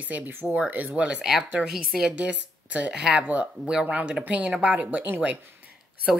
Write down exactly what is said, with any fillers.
said before as well as after he said this to have a well-rounded opinion about it. But anyway, so